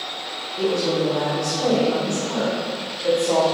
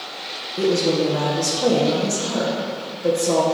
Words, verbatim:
It was really loud as play on his heart, but saw